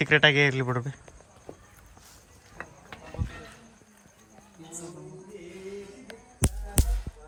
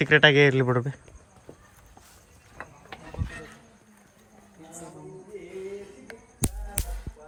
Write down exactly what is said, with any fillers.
Secret ಆಗಿ ಇರಲಿ ಬಿಡ್ರಿ.